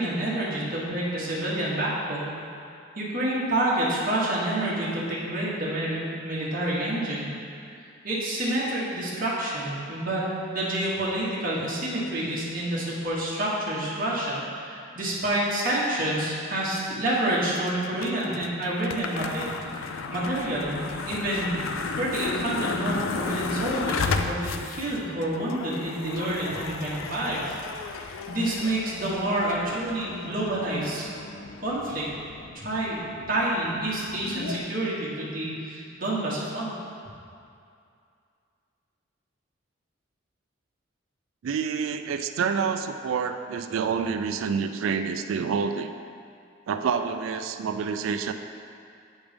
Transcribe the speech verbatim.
energy to break the civilian backbone. Ukraine targets Russian energy to degrade the mili- military engine. It's symmetric destruction, but the geopolitical asymmetry is in the support structures Russia, despite sanctions, has leveraged North Korean and Iranian mate- material. Even thirty-eight hundred North Korean soldiers were killed or wounded in the early twenty twenty-five. This makes the war a truly globalized conflict, try, tying East Asian security to the Donbas front. The external support is the only reason Ukraine is still holding. The problem is mobilization